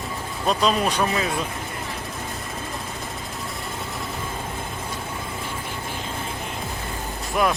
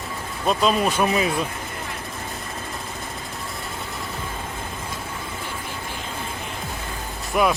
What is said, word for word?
Потому що ми Саш